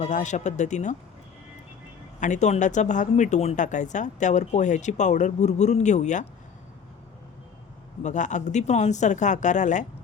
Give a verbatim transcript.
बघा अशा पद्धतीनं. आणि तोंडाचा भाग मिटवून टाकायचा. त्यावर पोह्याची पावडर भुरभुरून घेऊया. बघा अगदी प्रॉन्ससारखा आकार आला आहे.